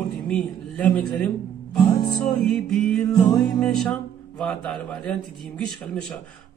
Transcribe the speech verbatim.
می لمگذاریم بعد صاحبی لای میشم و در واریانتی دیمگیش خیلی میشه